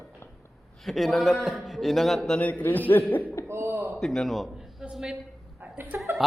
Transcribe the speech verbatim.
Inangat, inangat na ni Christian. Oo. Tingnan mo. Tapos may...